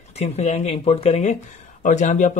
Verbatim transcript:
themes में जाएंगे, import करेंगे और जहां भी आप